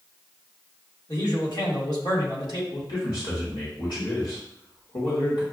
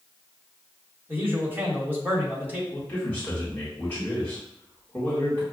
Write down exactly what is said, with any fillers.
The usual candle was burning on the table. What difference does it make which it is, or whether it